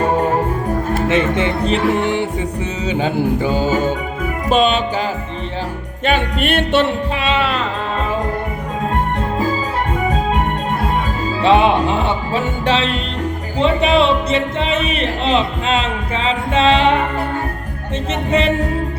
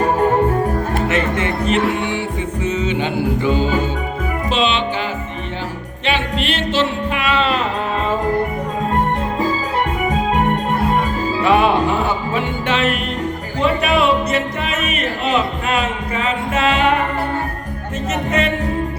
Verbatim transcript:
ได้แต่คิดซื่อๆนั่นโดดบอกกะเสียย่านปีนต้นข้าวถ้าหากวันใดหัวเจ้าเปลี่ยนใจออกทางการดาให้คิดเห็น